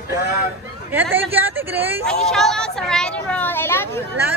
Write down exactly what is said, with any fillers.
Yeah, thank you, Ate Grace. And you shout out sa Ride and Roll. I love you. Love